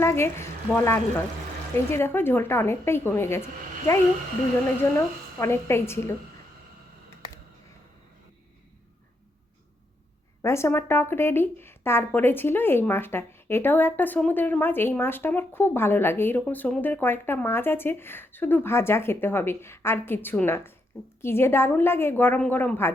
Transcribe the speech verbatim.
লাগে বলার নয়। এই যে দেখো ঝোলটা অনেকটাই কমে গেছে, যাই হোক দুজনের জন্য অনেকটাই ছিল। ব্যাস আমার টক রেডি। তারপরে ছিল এই মাছটা, এটাও একটা সমুদ্রের মাছ। এই মাছটা আমার খুব ভালো লাগে। এইরকম সমুদ্রের কয়েকটা মাছ আছে, শুধু ভাজা খেতে হবে আর কিছু না, কী যে দারুণ লাগে গরম গরম ভাজা।